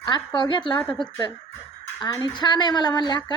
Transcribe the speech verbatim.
आग पाव घेतला होता फक्त आणि छान आहे मला म्हणले अक्का